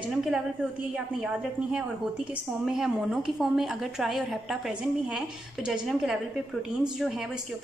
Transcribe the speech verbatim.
जन्म के लेवल पे होती है, ये आपने याद रखनी है। और होती किस फॉर्म में है, मोनो की फॉर्म में। अगर ट्राई और हेप्टा प्रेजेंट भी हैं तो जजनम के लेवल पे प्रोटीन्स जो हैं वो इसके